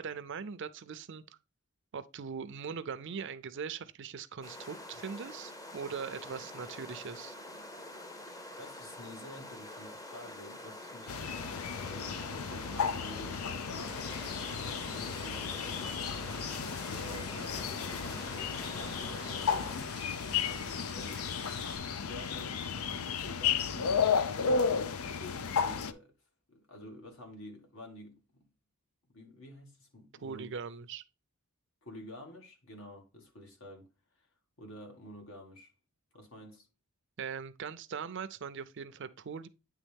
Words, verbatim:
deine Meinung dazu wissen, ob du Monogamie ein gesellschaftliches Konstrukt findest oder etwas Natürliches? Das ist eine sehr interessante Frage. Also was haben die, waren die, wie, wie heißt das? Polygamisch. Polygamisch? Genau, das würde ich sagen. Oder monogamisch. Was meinst du? Ähm, ganz damals waren die auf jeden Fall poly